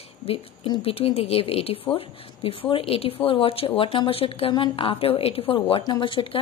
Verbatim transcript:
Be in between they gave eighty-four. Before eighty-four, what what number should come, and after eighty-four, what number should come?